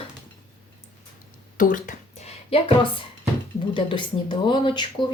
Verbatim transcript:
торт. Якраз буде до сніданочку.